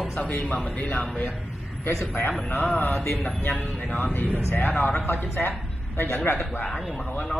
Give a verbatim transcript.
Sau khi mà mình đi làm việc, cái sức khỏe mình nó tim đập nhanh này nọ thì mình sẽ đo rất khó chính xác, nó dẫn ra kết quả nhưng mà không có nói